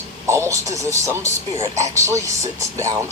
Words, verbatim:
Almost as if some spirit actually sits down